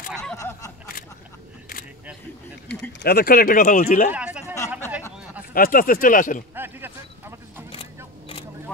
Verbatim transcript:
এতক্ষণ একটা কথা বলছিলে, আস্তে আস্তে চলে আসেন।